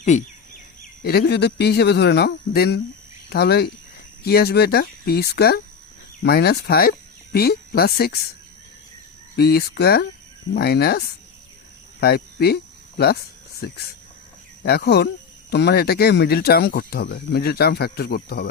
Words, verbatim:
P, এটাকে যদি P হিসেবে ধরে নাও দেন তাহলে কি আসবে, এটা P square minus five P plus six, P square minus five P plus six. এখন তোমার এটাকে মিডিল টার্ম করতে হবে, মিডিল টার্ম ফ্যাক্টর করতে হবে।